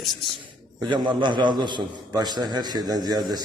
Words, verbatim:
Hocam Allah razı olsun. Başta her şeyden ziyade